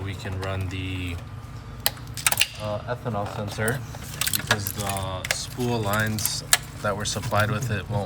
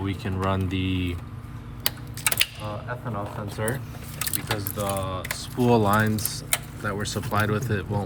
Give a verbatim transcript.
We can run the uh, ethanol sensor because the spool lines that we're supplied with it won't